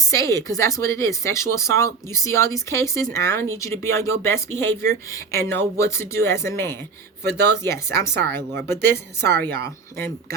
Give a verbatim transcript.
say it, because that's what it is. Sexual assault. You see all these cases, and I need you to be on your best behavior and know what to do as a man. For those, yes, I'm sorry, Lord, but this, sorry, y'all. And God